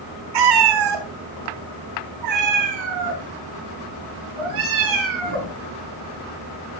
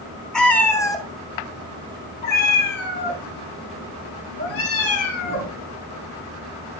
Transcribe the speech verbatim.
(no speech)